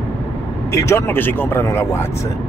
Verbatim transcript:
Il giorno che si comprano la Watts